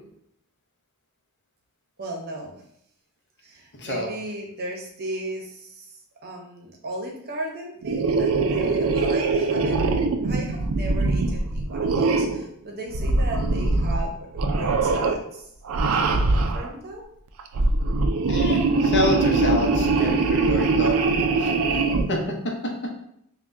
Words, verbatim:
Well, no. So, Maybe there's this um Olive Garden thing that they, well, I haven't, I have never eaten in one of those, but they say that they have great salads. Have you confirmed that? salads are salads. They're very low.